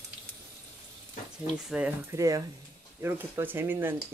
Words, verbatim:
재밌어요. 그래요. 이렇게 또 재밌는